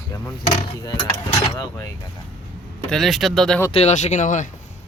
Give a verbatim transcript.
কেমন শিখায় না দাদাও হয়ে গেল তেলের স্টার দাও দেখো তেল আসে কিনা ভাই